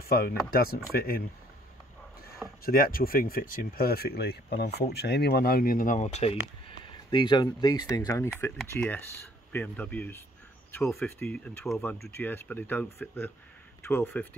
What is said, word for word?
phone that doesn't fit in. So the actual thing fits in perfectly, but unfortunately anyone owning an R T, these own, these things only fit the G S B M Ws, twelve fifty and twelve hundred G S, but they don't fit the twelve fifty